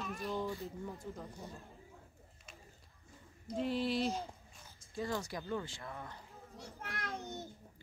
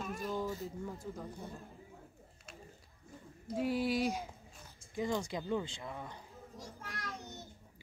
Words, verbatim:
rồi đến một chút đó thôi đi cái rồi kẹp luôn sao